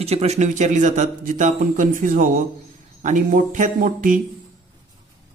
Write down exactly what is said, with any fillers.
चे प्रश्न विचारले जातात जिथं आपण कन्फ्यूज व्हावं आणि मोठ्यात मोठी